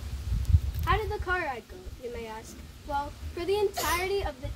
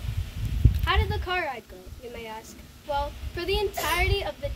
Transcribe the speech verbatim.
How did the car ride go, you may ask? Well, for the entirety of the